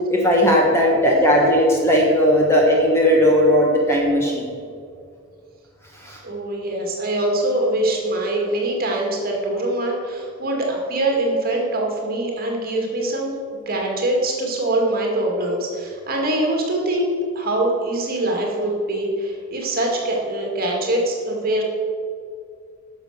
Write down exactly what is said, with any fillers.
if I had that gadgets like uh, the anywhere door or the time machine. Oh, yes. I also wish my many times that Doraemon would appear in front of me and give me some gadgets to solve my problems. And I used to think how easy life would be if such ga- uh, gadgets were